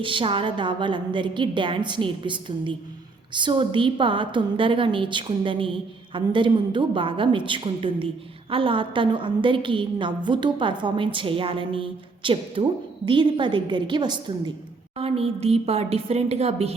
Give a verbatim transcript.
శారద వాళ్ళందరికీ డ్యాన్స్ నేర్పిస్తుంది. సో దీప తొందరగా నేర్చుకుందని అందరి ముందు బాగా మెచ్చుకుంటుంది. అలా తను అందరికీ నవ్వుతూ పర్ఫార్మెన్స్ చేయాలని చెప్తూ దీప దగ్గరికి వస్తుంది. కానీ దీప డిఫరెంట్గా బిహేవ్